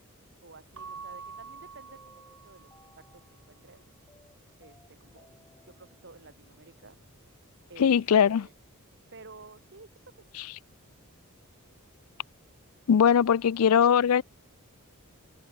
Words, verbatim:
o así, o sea, de que también depende como mucho de los contactos que encuentres, este, como yo creo que todo en Latinoamérica, Sí, claro. este, pero sí, siento que sí. Bueno, porque quiero organizar